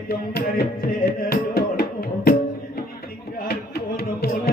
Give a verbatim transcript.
Don't let it